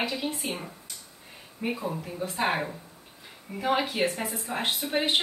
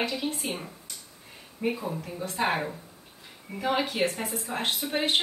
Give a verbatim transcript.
aqui em cima. Me contem, gostaram? Então aqui, as peças que eu acho super estiloso.